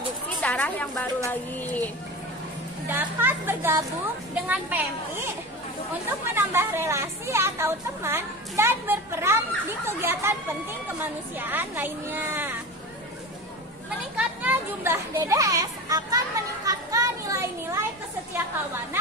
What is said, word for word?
bukti darah yang baru lagi. Dapat bergabung dengan P M I untuk menambah relasi atau teman dan berperan di kegiatan penting kemanusiaan lainnya. Meningkatnya jumlah D D S akan meningkatkan nilai-nilai kesetiakawanan